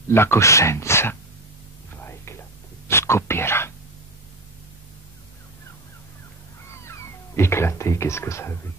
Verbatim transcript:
la coscienza scoppierà. Éclater, qu'est-ce que ça veut dire?